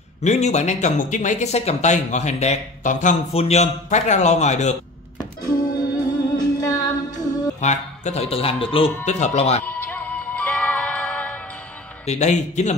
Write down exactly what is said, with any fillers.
Nếu như bạn đang cần một chiếc máy cassette cầm tay, ngoại hình đẹp, toàn thân full nhôm, phát ra loa ngoài được, hoặc có thể tự hành được luôn, tích hợp loa ngoài, thì đây chính là